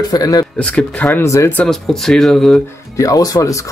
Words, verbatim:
verändert. Es gibt kein seltsames Prozedere. Die Auswahl ist